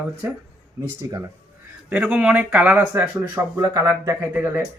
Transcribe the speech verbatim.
হচ্ছে মিষ্টি কালার। তো এরকম অনেক কালার আছে, আসলে সবগুলা কালার দেখাইতে গেলে